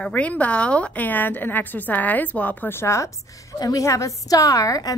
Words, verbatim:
a rainbow and an exercise, wall push-ups, and we have a star and